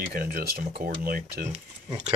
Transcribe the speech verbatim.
You can adjust them accordingly to. Okay.